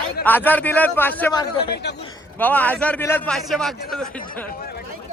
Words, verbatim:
हजार दिलात पाचशे मागतो बाबा, हजार दिलात पाचशे मागतो.